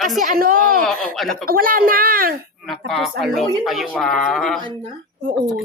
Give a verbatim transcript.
Kasi ano, ano oh, oh, ano wala na. Nakakaloka kayo ah. Oo.